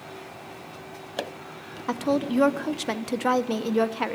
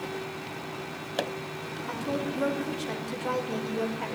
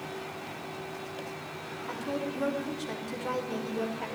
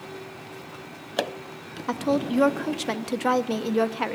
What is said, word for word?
I've told your coachman to drive me in your carriage.